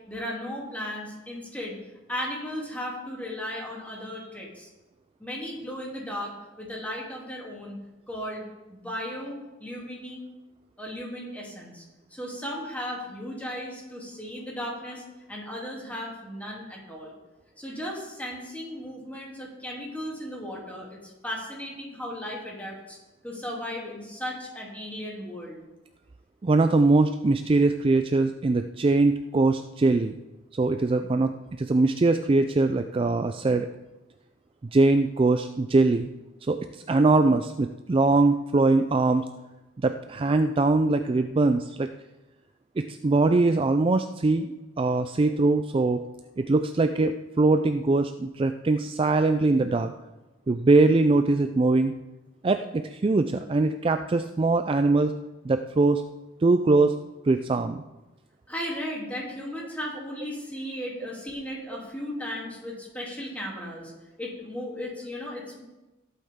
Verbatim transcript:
There are no plans. Instead, animals have to rely on other tricks. Many glow in the dark with a light of their own called bioluminescence. uh, luminescence. So some have huge eyes to see the darkness and others have none at all. So just sensing movements of chemicals in the water, it's fascinating how life adapts to survive in such an alien world. One of the most mysterious creatures in the giant coast jelly. So it is a one of it is a mysterious creature, like uh, I said, giant ghost jelly. So it's enormous with long flowing arms that hang down like ribbons. Like its body is almost see uh, see through, so it looks like a floating ghost drifting silently in the dark. You barely notice it moving. Yet it's huge and it captures small animals that flows too close to its arm. I read that humans have only see it, uh, seen it a few times with special cameras. It move, it's you know it's